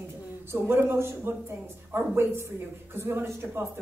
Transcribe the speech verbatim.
So what emotion, what things are weights for you? Because we want to strip off the